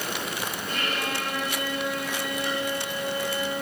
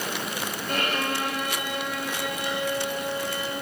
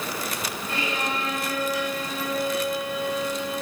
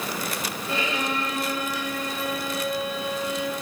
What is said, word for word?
(no speech)